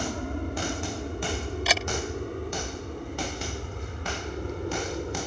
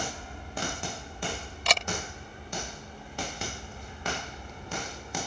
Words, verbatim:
(no speech)